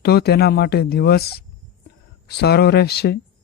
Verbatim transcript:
તો તેના માટે દિવસ સારો રહેશે।